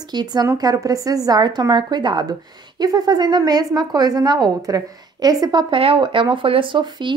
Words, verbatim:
kits, eu não quero precisar tomar cuidado. E fui fazendo a mesma coisa na outra. Esse papel é uma folha sulfite